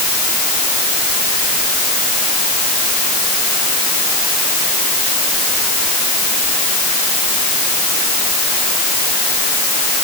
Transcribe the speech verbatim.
(no speech)